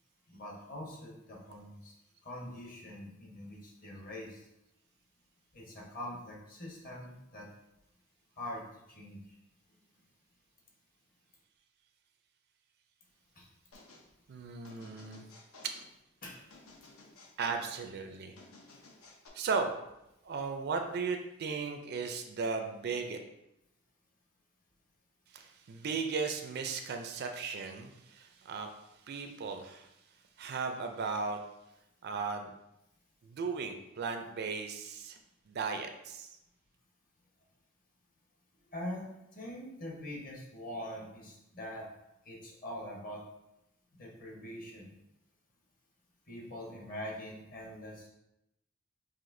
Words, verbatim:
but also the con- condition in which they're raised. It's a complex system that's hard to change. Mm, absolutely. So, uh, what do you think is the big, biggest misconception uh, people have about uh, doing plant-based diets? I think the biggest one is that it's all about deprivation. People imagine endless